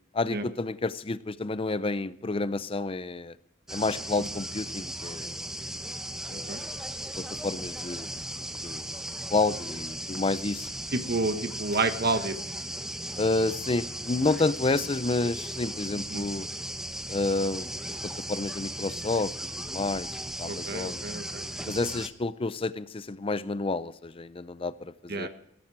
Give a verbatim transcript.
A área que Yeah. eu também quero seguir depois também não é bem programação, é, é mais cloud computing, que é eh, plataformas de, de cloud e tudo mais disso. Tipo, tipo iCloud. Isso. Ah, sim, não tanto essas, mas sim, por exemplo, ah, as plataformas da Microsoft e tudo mais, da Ok, ok, Amazon. ok. Mas essas, pelo que eu sei, tem que ser sempre mais manual, ou seja, ainda não dá para Yeah. fazer.